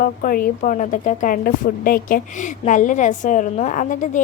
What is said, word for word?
ഒക്കെ ഒഴുകി പോണതൊക്കെ കണ്ട് ഫുഡ് കഴിക്കാൻ നല്ല രസമായിരുന്നു. എന്നിട്ട്